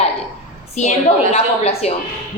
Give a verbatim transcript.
siendo una población